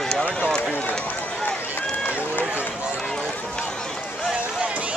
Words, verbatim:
You gotta call Peter.